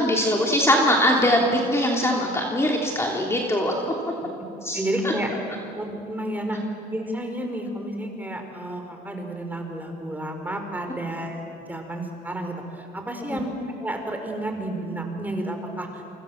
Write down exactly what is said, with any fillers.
Di Sulawesi sama, ada beat-nya yang sama Kak, mirip sekali gitu. Oke, jadi kayak emang ya. Nah, biasanya nih kalau misalnya kayak, eee, Kakak dengerin lagu-lagu lama pada zaman sekarang gitu, apa sih yang Mhm. kayak teringat di benaknya gitu? Apakah